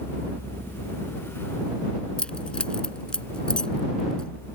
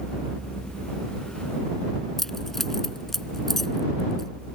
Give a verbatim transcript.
(no speech)